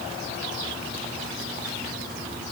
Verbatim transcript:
(no speech)